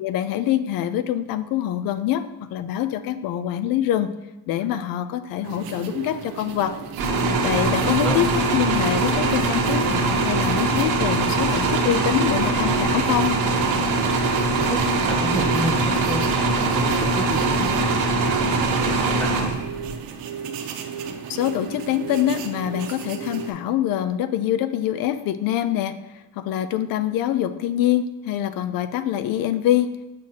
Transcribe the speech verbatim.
Thì bạn hãy liên hệ với trung tâm cứu hộ gần nhất hoặc là báo cho các bộ quản lý rừng để mà họ có thể hỗ trợ đúng cách cho con vật. Vậy bạn có muốn biết cách liên hệ với các trung tâm cứu hộ hay là muốn biết về một số tổ chức uy tín để mà tham khảo không? Số tổ chức đáng tin á, mà bạn có thể tham khảo gồm W W F Việt Nam nè, hoặc là Trung tâm Giáo dục Thiên nhiên hay là còn gọi tắt là E N V.